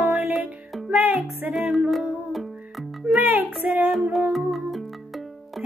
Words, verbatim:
toilet, makes a rainbow, makes a rainbow.